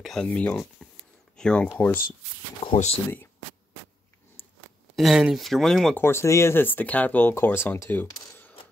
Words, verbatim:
Academy on, here on Course, Course City. And if you're wondering what Course City is, it's the capital of Coruscant two.